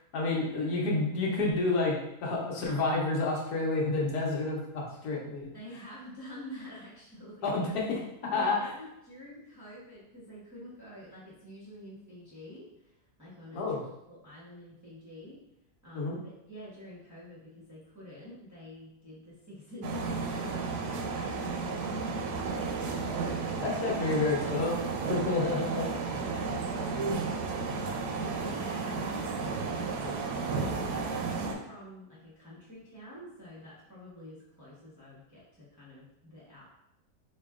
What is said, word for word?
I mean, you could you could do like uh, Survivors Australia in the desert of Australia. They have done that actually. Oh, they during COVID because they couldn't go. Like it's usually in Fiji, like on a oh. tropical island in Fiji. Um, mm-hmm. But yeah, during COVID because they couldn't, they did the season. That's definitely very cool. Country town, so that's probably as close as I would get to kind of the out